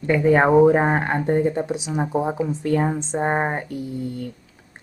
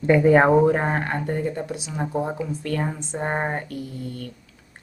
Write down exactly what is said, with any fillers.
desde ahora, antes de que esta persona coja confianza y